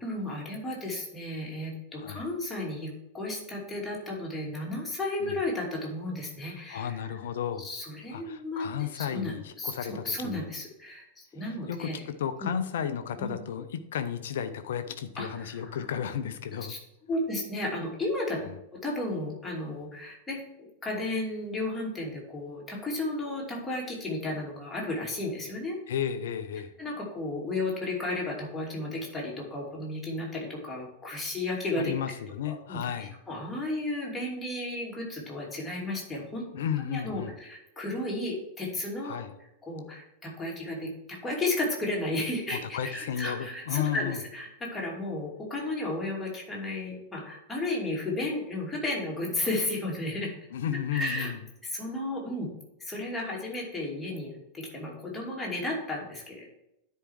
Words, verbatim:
うん、あれはですね、えっと、はい。関西に引っ越したてだったので、ななさいぐらうん。いだったと思うんですね。ああ、なるほど。それあ、まで関そうなん西に引っ越されたそう、そうなんで時に、す。なのよく聞くでと、うん、関西の方だうん。と一家に一台たこ焼き器っていうあ、話よく伺うんですけど。そうですね。あの、今だはい。と多分、あの、ね、家電量販店でこう、卓上のたこ焼き器みたいなのがあるらしいんですよね。ええええええ。で、なんかこう、上を取り替えればたこ焼きもできたりとか、お好み焼きになったりとか、串焼きができありまたりとか、すよね。うん。はい。ああいう便利グッズとは違いまして、ほんとうんうんにあの、うん。黒い鉄のはい。こう、たこ焼きがでたこ焼きしか作れない。もうたこ焼き専そう、用。うそうなんです。んうん。だからもう他のには応用が効かない、ま、ある意味不便うん、不便なグッズですよね。うんうんうん。そのうん、それが初めて家にやってきて、ま、子供がねだったんですけれ